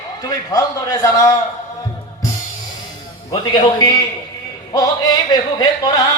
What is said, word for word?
তুমি ভালদৰে জানা। গতিকে সখী, অ এই বেহুভেদ কৰা